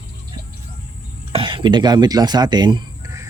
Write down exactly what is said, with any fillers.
pinagamit lang sa atin